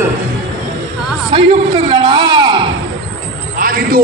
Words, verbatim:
संयुक्त लढा आणि तो